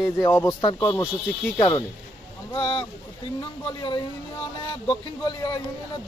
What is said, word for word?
এই যে অবস্থান কর্মসূচি কি কারণে? আমরা তিন নং গলিয়ারা ইউনিয়নে দক্ষিণ গলিয়ারা ইউনিয়নে